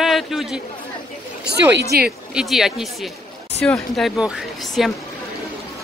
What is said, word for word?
Люди. Все, иди, иди, отнеси. Все, дай бог всем